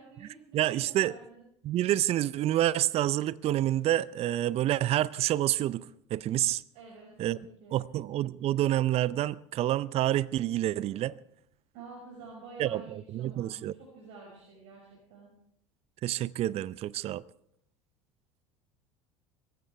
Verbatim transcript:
Ya işte bilirsiniz üniversite hazırlık döneminde e, böyle her tuşa basıyorduk hepimiz. E, o, o, o dönemlerden kalan tarih bilgileriyle cevap vermeye çalışıyorum. Teşekkür ederim. Çok sağ ol.